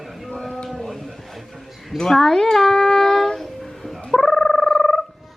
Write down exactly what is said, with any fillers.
사유라.